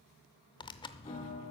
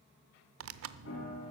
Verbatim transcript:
(no speech)